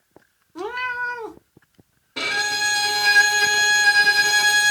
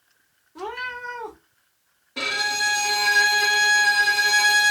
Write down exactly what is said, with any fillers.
(no speech)